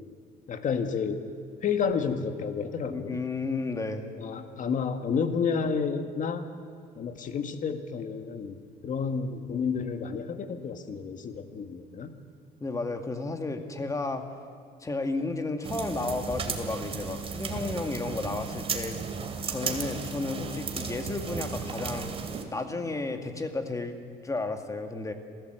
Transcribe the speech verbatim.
약간 이제 회의감이 좀 들었다고 하더라고요. 음, 네. 아, 아마 어느 분야나 아마 지금 시대부터는 그런 고민들을 많이 하게 될 것 같습니다. 예술 작품 분야가. 네, 맞아요. 그래서 사실 제가 제가 인공지능 처음 나와가지고 막 이제 막 생성형 이런 거 나왔을 때 저는 저는 솔직히 예술 분야가 가장 나중에 대체가 될 줄 알았어요. 근데